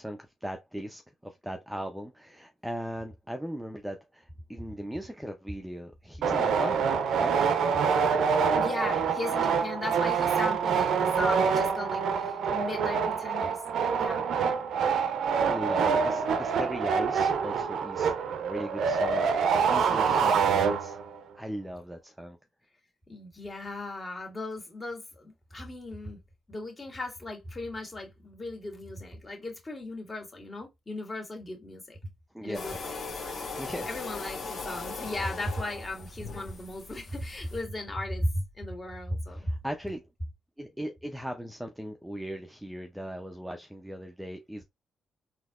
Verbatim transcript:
song of that disc of that album, and I remember that in the musical video he's in Japan. Yeah, he's in Japan. That's why he sampled the song, just called like Midnight Pretenders. Yeah. Esteria also is a really good song. I love that song. Yeah, those those. I mean, The Weeknd has like pretty much like really good music. Like it's pretty universal, you know, universal good music. Yeah. Yeah. Everyone likes his songs. Yeah, that's why um he's one of the most listened artists in the world. So Actually, it, it, it happened something weird here that I was watching the other day. Is